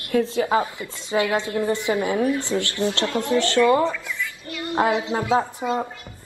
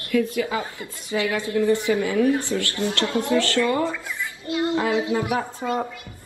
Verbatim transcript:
Here's your outfits today, guys. We're going to go swimming. So we're just going to chuck on some shorts. I look at my back top.